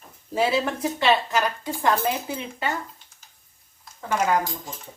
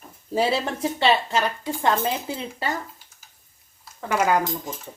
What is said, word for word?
നേരെ മറിച്ച് കറക്റ്റ് സമയത്തിനിട്ട പടപടാന്നങ്ങ് പൊട്ടും.